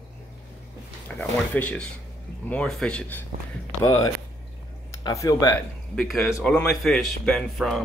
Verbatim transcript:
I got more fishes, more fishes. But I feel bad because all of my fish been from